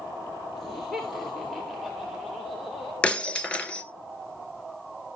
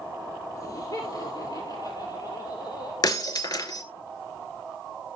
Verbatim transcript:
(no speech)